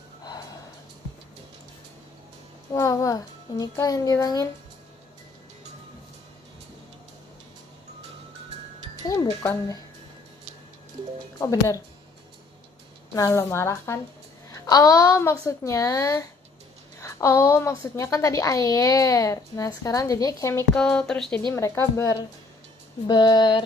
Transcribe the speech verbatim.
Wah, wah, inikah yang dihilangin? Kayaknya bukan deh. Oh bener. Nah lo marah kan? Oh maksudnya Oh maksudnya kan tadi air. Nah sekarang jadinya chemical. Terus jadi mereka ber Ber